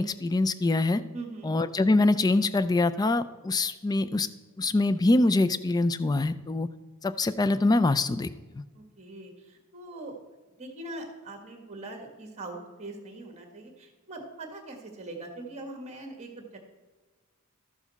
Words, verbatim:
Experience किया है और जब भी मैंने चेंज कर दिया था उसमें उस उसमें भी मुझे एक्सपीरियंस हुआ है। तो सबसे पहले तो मैं वास्तु देखती हूँ। ओके। तो देखिए ना, आपने बोला कि साउथ फेस नहीं होना चाहिए। म पता कैसे चलेगा? क्योंकि अब हम मैं एक ज